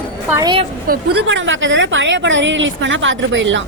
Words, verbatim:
பழைய புது படம் பார்க்கறத விட பழைய படம் ரீ ரிலீஸ் பண்ணா பாத்துட்டு போயிடலாம்.